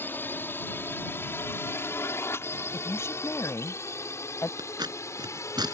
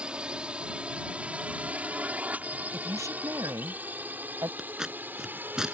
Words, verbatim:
It isn't Mary.